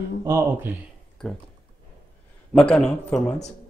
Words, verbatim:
Oh, okay, good. Magkano per month?